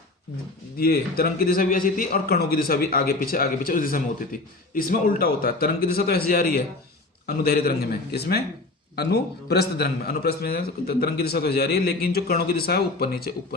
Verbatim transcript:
ये तरंग की दिशा भी ऐसी थी और कणों की दिशा भी आगे पीछे आगे पीछे उस दिशा में होती थी। इसमें उल्टा होता है, तरंग की दिशा तो ऐसी जा रही है अनुदैर्घ्य तरंग में, इसमें अनुप्रस्थ तरंग में अनुप्रस्थ तरंग की दिशा तो जा रही है, लेकिन जो कणों की दिशा है ऊपर नीचे ऊपर